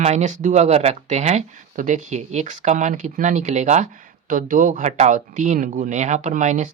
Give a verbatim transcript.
minus दो अगर रखते हैं तो देखिए एक्स का मान कितना निकलेगा, तो दो घटाओ तीन गुने यहाँ पर माइनस